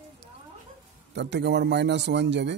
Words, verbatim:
তার থেকে আমার মাইনাস ওয়ান যাবে।